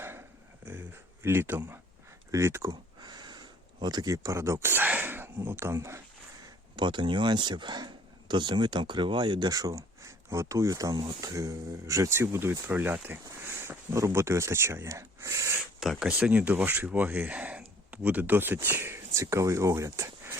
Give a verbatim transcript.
літом, влітку. Отакий парадокс. Ну там багато нюансів. До зими там криваю, дещо готую, там от живців буду відправляти. Ну, роботи вистачає. Так, а сьогодні до вашої уваги буде досить цікавий огляд.